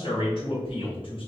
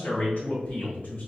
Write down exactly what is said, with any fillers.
to appeal to